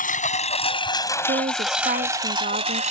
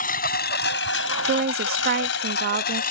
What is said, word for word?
Feelings of strife and darkness